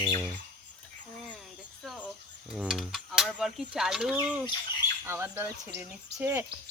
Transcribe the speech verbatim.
হুম দেখছো আমার বর কি চালু, আমার দ্বারা ছেড়ে নিচ্ছে।